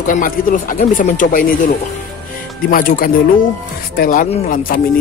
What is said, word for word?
Bukan mati terus, agen bisa mencoba ini dulu. Dimajukan dulu setelan lantam ini